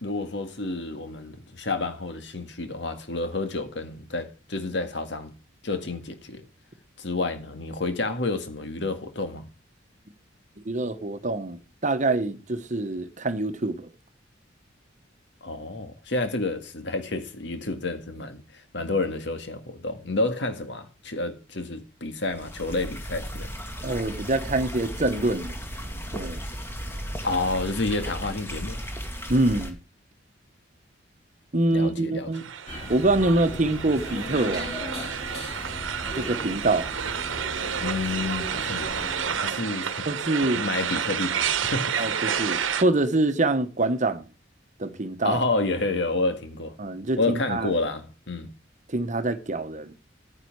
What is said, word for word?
如果说是我们下班后的兴趣的话，除了喝酒跟在就是在超商就近解决之外呢，你回家会有什么娱乐活动吗？娱乐活动大概就是看 YouTube。哦，现在这个时代确实 YouTube 真的是蛮蛮多人的休闲活动。你都看什么啊？呃，就是比赛嘛，球类比赛之类的。呃，我比较看一些政论。对。哦，就是一些谈话性节目。嗯。嗯。了解了解。我不知道你有没有听过比特网这个频道。嗯。是，都是买比特币。哦，不是，或者是像馆长的频道。哦，有有有，我有听过。嗯，就我有看过啦。嗯，听他在屌人。